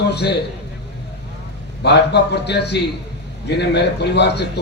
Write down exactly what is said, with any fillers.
से भाजपा प्रत्याशी जिन्हें मेरे परिवार से